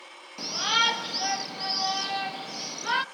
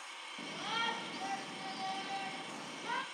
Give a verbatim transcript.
(no speech)